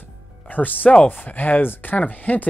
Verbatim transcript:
herself has kind of hinted